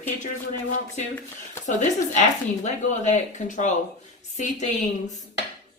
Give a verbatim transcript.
pictures when they want to. So this is asking you, let go of that control. See things